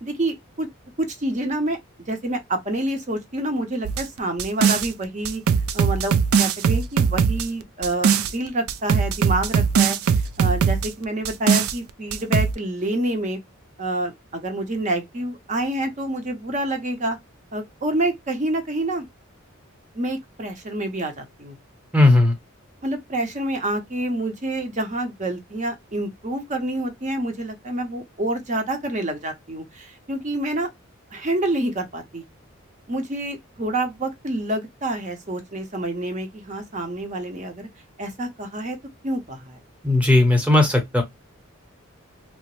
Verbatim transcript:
देखिए, कुछ कुछ चीज़ें ना मैं जैसे मैं अपने लिए सोचती हूँ ना, मुझे लगता है सामने वाला भी वही अ, मतलब कह सकते हैं कि वही अ, दिल रखता है, दिमाग रखता है। अ, जैसे कि मैंने बताया कि फीडबैक लेने में अ, अगर मुझे नेगेटिव आए हैं तो मुझे बुरा लगेगा अ, और मैं कहीं न कहीं ना मैं एक प्रेशर में भी आ जाती हूँ। हुँ, हुँ। मतलब प्रेशर में आके मुझे जहाँ गलतियाँ इम्प्रूव करनी होती हैं, मुझे लगता है मैं वो और ज़्यादा करने लग जाती हूँ, क्योंकि मैं ना हैंडल नहीं कर पाती। मुझे थोड़ा वक़्त लगता है सोचने-समझने में कि हाँ, सामने वाले ने अगर ऐसा कहा है तो क्यों कहा है? जी, मैं समझ सकता हूँ।